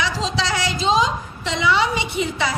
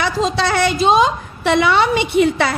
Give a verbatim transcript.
होता है जो तालाब में खिलता है।